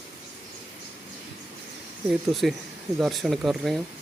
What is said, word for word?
ਇਹ ਤੁਸੀਂ ਦਰਸ਼ਨ ਕਰ ਰਹੇ ਹੋ।